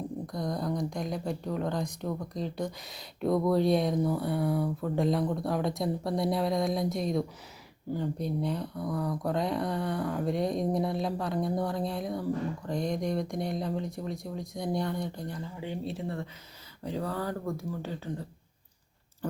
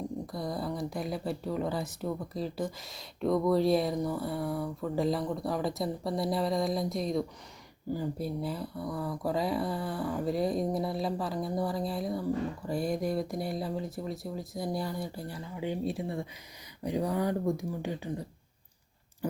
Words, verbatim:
അങ്ങനത്തെ അല്ലേ പറ്റുള്ളൂ. റൈസ് ട്യൂബൊക്കെ ഇട്ട് ട്യൂബ് വഴിയായിരുന്നു ഫുഡെല്ലാം കൊടുത്തു. അവിടെ ചെന്നപ്പം തന്നെ അവരതെല്ലാം ചെയ്തു. പിന്നെ കുറേ അവർ ഇങ്ങനെയെല്ലാം പറഞ്ഞെന്ന് പറഞ്ഞാൽ കുറേ ദൈവത്തിനെ എല്ലാം വിളിച്ച് വിളിച്ച് വിളിച്ച് തന്നെയാണ് കേട്ടോ ഞാൻ അവിടെയും ഇരുന്നത്. ഒരുപാട് ബുദ്ധിമുട്ടിയിട്ടുണ്ട്.